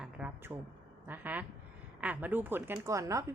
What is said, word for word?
การรับชมนะคะอ่ะมาดูผลกันก่อนเนาะ